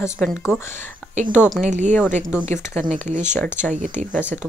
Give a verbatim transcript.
Husband को एक दो अपने लिए और एक दो गिफ्ट करने के लिए शर्ट चाहिए थी। वैसे तो